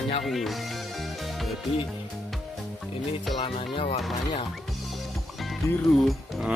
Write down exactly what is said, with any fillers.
ungu. Jadi ini celananya warnanya biru.